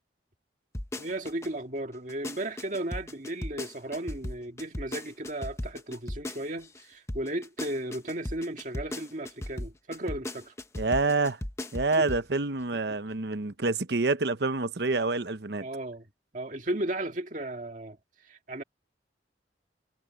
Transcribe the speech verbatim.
ايه يا صديقي الاخبار؟ امبارح كده وانا قاعد بالليل سهران، جه في مزاجي كده افتح التلفزيون شويه، ولقيت روتانا سينما مشغله فيلم افريكانو. فاكره ولا مش فاكره؟ ياه. ياه، ده فيلم آه، من من كلاسيكيات الافلام المصريه اوائل الالفينات. اه اه الفيلم ده على فكره، انا